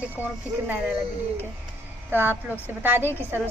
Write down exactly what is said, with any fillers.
कौन फिक्र नहीं रहेगा वीडियो के। तो आप लोग से बता दें कि सरोज